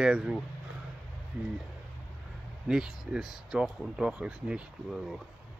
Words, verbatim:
so wie nichts ist doch und doch ist nicht oder so.